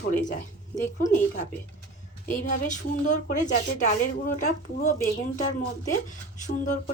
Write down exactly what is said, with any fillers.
সরে যায়। দেখুন এইভাবে এইভাবে সুন্দর করে যাতে ডালের গুঁড়োটা পুরো বেগুনটার মধ্যে সুন্দর করে